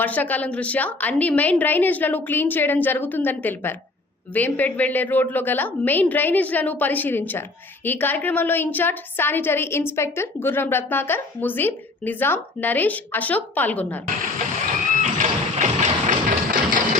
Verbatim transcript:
వర్షాకాలం దృష్ట్యా అన్ని మెయిన్ డ్రైనేజ్లను క్లీన్ చేయడం జరుగుతుందని తెలిపారు. వేంపేట్ వెళ్లే రోడ్లో గల మెయిన్ డ్రైనేజ్లను పరిశీలించారు. ఈ కార్యక్రమంలో ఇన్ఛార్జ్ శానిటరీ ఇన్స్పెక్టర్ గుర్రం రత్నాకర్, ముజీబ్, నిజాం, నరేష్, అశోక్ పాల్గొన్నారు.